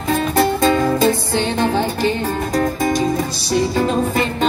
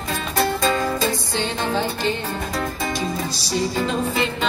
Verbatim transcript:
Você não vai querer que eu chegue no final.